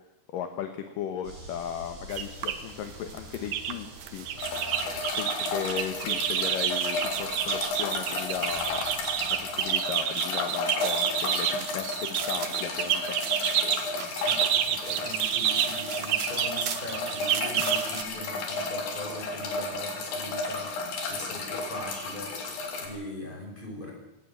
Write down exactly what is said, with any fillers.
o a qualche corsa, magari più appunto anche, anche dei tuffi, penso che sì, sceglierei piuttosto l'opzione che mi dà la possibilità di girare un po' anche le tempeste di sabbia che ho.